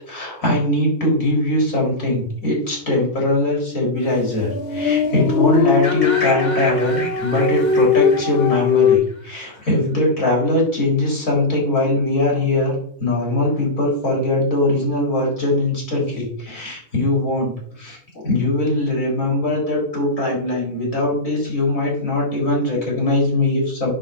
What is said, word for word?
I need to give you something. It's temporal stabilizer. It won't let you time travel, but it protects your memory. If the traveler changes something while we are here, normal people forget the original version instantly. You won't. You will remember the true timeline. Without this, you might not even recognize me if some